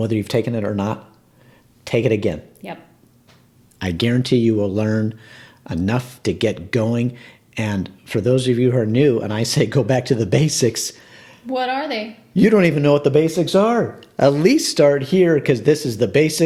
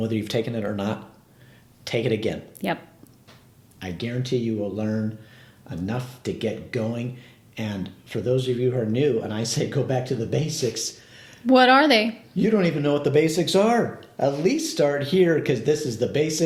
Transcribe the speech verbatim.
Whether you've taken it or not, take it again. Yep. I guarantee you will learn enough to get going. And for those of you who are new, and I say go back to the basics. What are they? You don't even know what the basics are. At least start here, because this is the basics.